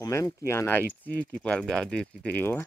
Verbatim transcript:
ou même qui en Haïti qui peut regarder vidéo